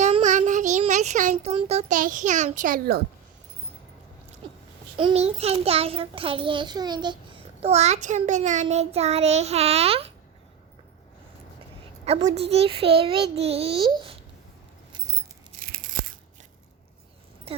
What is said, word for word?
Man hari masaltun to teshi amchallo. उम्मीद है कि आप सब खैरियत से होंगे। तो आज हम बनाने जा रहे हैं अबू जी की फेवरेट डिश